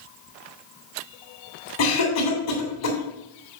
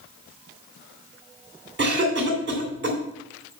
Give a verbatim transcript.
(no speech)